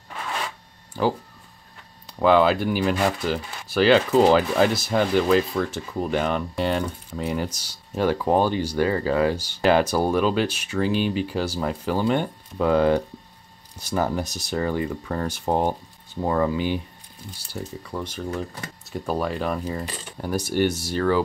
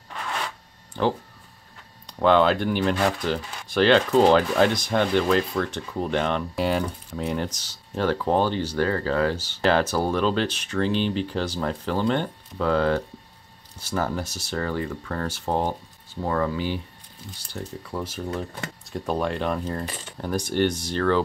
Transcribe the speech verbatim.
Oh, wow, I didn't even have to. So yeah, cool. I, I just had to wait for it to cool down. And I mean, it's, yeah, the quality's there, guys. Yeah, it's a little bit stringy because of my filament, but it's not necessarily the printer's fault. It's more on me. Let's take a closer look. Let's get the light on here. And this is zero